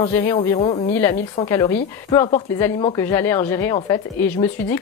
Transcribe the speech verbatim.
ingérer environ mille à mille cent calories, peu importe les aliments que j'allais ingérer en fait, et je me suis dit